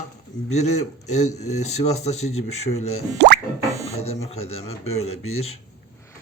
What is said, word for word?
Biri e, e, Sivas'taki gibi şöyle kademe kademe böyle bir,